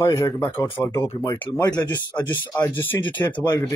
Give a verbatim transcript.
Hi here, go back out for Dopey Michael. Michael, I just, I just, I just seen you tape the while ago.